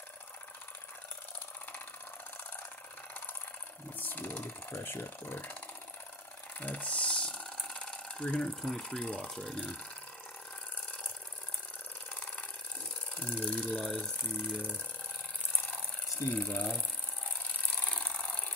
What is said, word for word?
Let's see, we'll get the pressure up there. That's three hundred twenty-three watts right now. And we'll utilize the uh, steam valve.